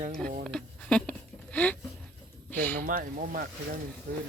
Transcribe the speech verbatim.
ยังโมนี่เก่งน้ำไม้โมมักที่เราหนึ่งพื้น